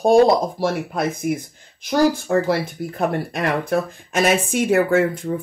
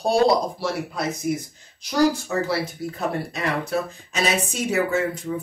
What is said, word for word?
whole of money, Pisces. Truths are going to be coming out, uh, and I see they're going to